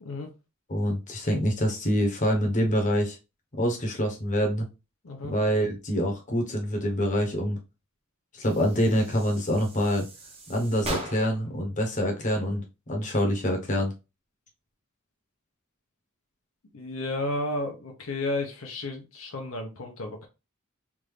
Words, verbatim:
Mhm. Und ich denke nicht, dass die vor allem in dem Bereich ausgeschlossen werden, Mhm. weil die auch gut sind für den Bereich, um ich glaube, an denen kann man das auch noch mal anders erklären und besser erklären und anschaulicher erklären. Ja, okay, ja, ich verstehe schon deinen Punkt, aber